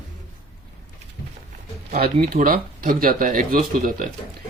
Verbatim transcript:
आदमी थोड़ा थक जाता है, एग्जॉस्ट हो जाता है।